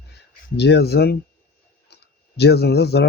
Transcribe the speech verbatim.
cihazın cihazınıza zarar